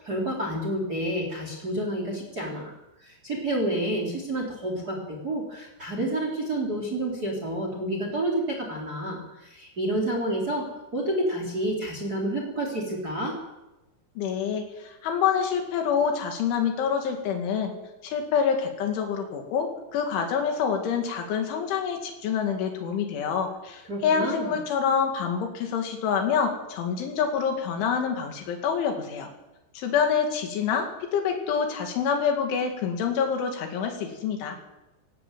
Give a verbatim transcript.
결과가 안 좋을 때 다시 도전하기가 쉽지 않아. 실패 후엔 실수만 더 부각되고 다른 사람 시선도 신경 쓰여서 동기가 떨어질 때가 많아. 이런 상황에서 어떻게 다시 자신감을 회복할 수 있을까? 네, 한 번의 실패로 자신감이 떨어질 때는 실패를 객관적으로 보고 그 과정에서 얻은 작은 성장에 집중하는 게 도움이 돼요. 해양 그렇구나. 생물처럼 반복해서 시도하며 점진적으로 변화하는 방식을 떠올려 보세요. 주변의 지지나 피드백도 자신감 회복에 긍정적으로 작용할 수 있습니다.